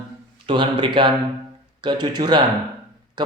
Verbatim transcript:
Tuhan berikan kejujuran,